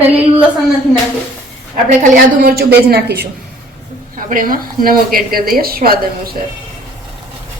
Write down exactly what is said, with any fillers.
લીલું લસણ નથી નાખ્યું, આપણે ખાલી આદુ મરચું બે જ નાખીશું. આપણે એમાં નમક એડ કરી દઈએ સ્વાદ અનુસાર.